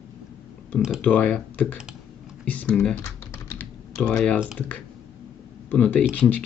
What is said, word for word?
Bunu da Doğa yaptık. İsmini Doğa yazdık. Bunu da ikinci